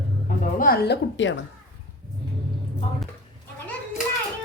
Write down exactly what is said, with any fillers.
അതോളം നല്ല കുട്ടിയാണ്.